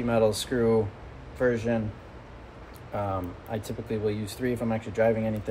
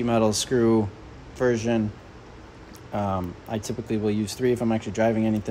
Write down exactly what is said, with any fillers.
metal screw version. Um, I typically will use three if I'm actually driving anything.